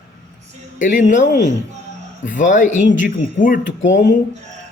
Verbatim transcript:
ele não vai e indica um curto como